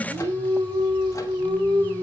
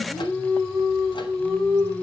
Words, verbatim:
(no speech)